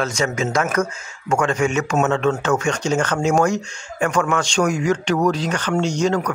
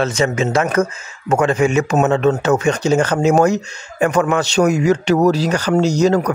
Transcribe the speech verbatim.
j'aime bi ndànk bu ko defee lépp mën a doon tawfeex ci li nga xam ni mooy information yi wér te wóor yi nga xam ni yéen a ngi ko